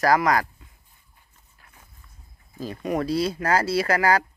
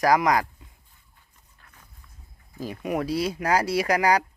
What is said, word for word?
สามารถนี่หูดีนะดีขนาด